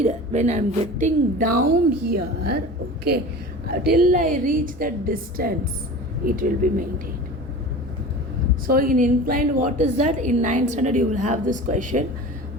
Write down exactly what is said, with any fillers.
when I am getting down here, okay, till I reach that distance, it will be maintained. So in inclined, what is that? In ninth standard, you will have this question.